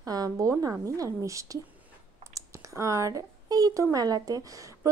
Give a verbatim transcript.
বোন, আমি আর মিষ্টি। আর এই তো মেলাতে